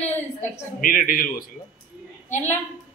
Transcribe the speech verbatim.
మీరే డీజిల్ పోసిల్లా? ఎలా